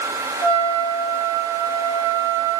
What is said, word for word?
(no speech)